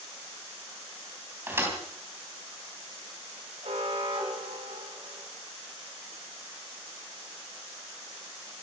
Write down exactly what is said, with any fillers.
(no speech)